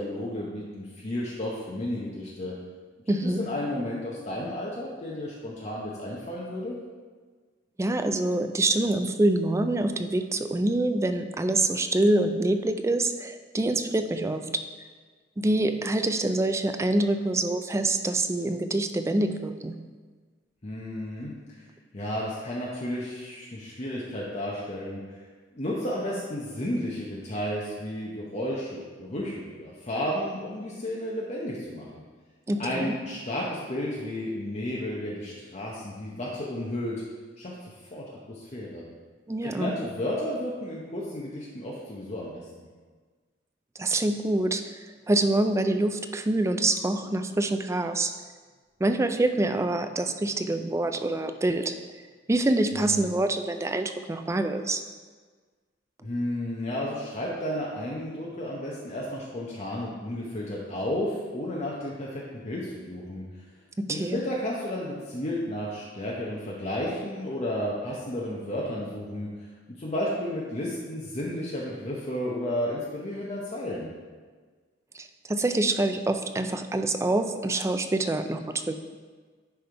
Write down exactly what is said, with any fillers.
Dialoge bieten viel Stoff für Minigedichte. Gibt es denn Mhm. einen Moment aus deinem Alltag, der dir spontan jetzt einfallen würde? Ja, also die Stimmung am frühen Morgen auf dem Weg zur Uni, wenn alles so still und neblig ist, die inspiriert mich oft. Wie halte ich denn solche Eindrücke so fest, dass sie im Gedicht lebendig wirken? Mhm. Ja, das kann natürlich eine Schwierigkeit darstellen. Nutze am besten sinnliche Details wie Geräusche, Gerüche oder Farben, um die Szene lebendig zu machen. Ein Okay. starkes Bild wie Nebel, der die Straßen wie Watte umhüllt, schafft sofort Atmosphäre. Ja, Prägnante Wörter wirken in kurzen Gedichten oft sowieso am besten. das klingt gut. Heute Morgen war die Luft kühl und es roch nach frischem Gras. Manchmal fehlt mir aber das richtige Wort oder Bild. Wie finde ich passende Mhm. Worte, wenn der Eindruck noch vage ist? Hm, ja, also schreib deine Eindrücke am besten erstmal spontan und ungefiltert auf, ohne nach dem perfekten Bild zu suchen. Okay. Später kannst du dann gezielt nach stärkeren Vergleichen oder passenderen Wörtern suchen, zum Beispiel mit Listen sinnlicher Begriffe oder inspirierender Zeilen. Tatsächlich schreibe ich oft einfach alles auf und schaue später nochmal drüber.